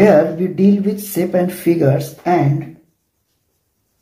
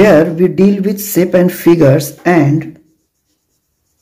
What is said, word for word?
Here we deal with shape and figures and